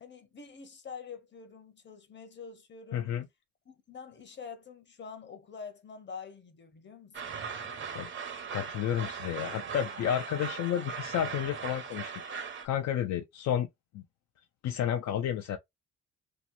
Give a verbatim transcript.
Hani bir işler yapıyorum, çalışmaya Hı çalışıyorum. hı. İnan iş hayatım şu an okul hayatımdan daha iyi gidiyor biliyor musun? Katılıyorum size ya. Hatta bir arkadaşımla bir iki saat önce falan konuştuk. Kanka dedi son bir senem kaldı ya mesela